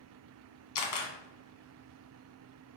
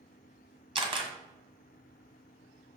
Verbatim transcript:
(no speech)